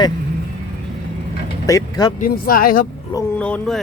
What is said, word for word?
ติดครับดินทรายครับลงโนนด้วย